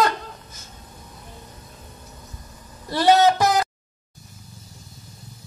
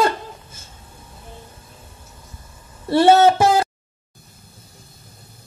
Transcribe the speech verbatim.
lapor